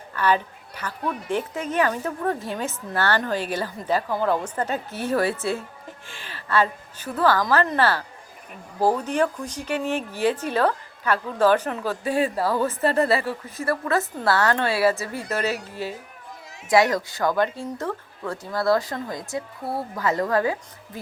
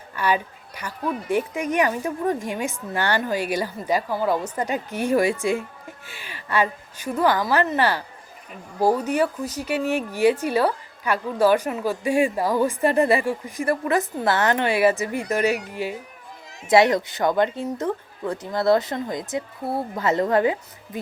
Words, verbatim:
আর ঠাকুর দেখতে গিয়ে আমি তো পুরো ঘেমে স্নান হয়ে গেলাম। দেখো আমার অবস্থাটা কি হয়েছে। আর শুধু আমার না, বৌদিও খুশিকে নিয়ে গিয়েছিল ঠাকুর দর্শন করতে। অবস্থাটা দেখো, খুশি তো পুরো স্নান হয়ে গেছে ভিতরে গিয়ে। যাই হোক, সবার কিন্তু প্রতিমা দর্শন হয়েছে খুব ভালোভাবে।